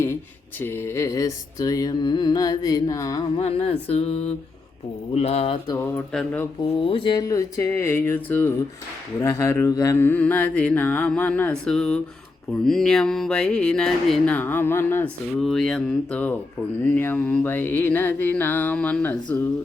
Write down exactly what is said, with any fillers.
చేస్తున్నది నా మనసు, పూల తోటలో పూజలు చేయుచు పురహరుగన్నది నా మనసు, పుణ్యం వైనది నా మనసు, ఎంతో పుణ్యం వైనది నా మనసు.